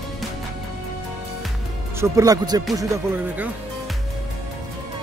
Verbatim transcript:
Și-o pâr la cuțepușul de acolo, Rebecca.